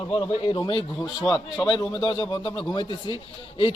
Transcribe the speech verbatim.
বড় ভাই এই রুমে সোয়াদ সবাই রুমে দরজা বন্ধ আমরা ঘুমাইতেছি এই